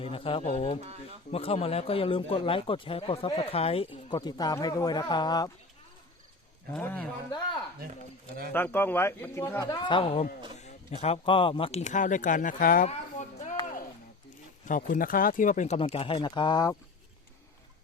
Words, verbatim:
นะครับผมเมื่อเข้ามาแล้วก็อย่าลืมกดไลค์กดแชร์กดซับสไครต์กดติดตามให้ด้วยนะครับตั้งกล้องไว้มากินข้าวครับผมนะครับก็มากินข้าวด้วยกันนะครับขอบคุณนะครับที่มาเป็นกำลังใจให้นะครับ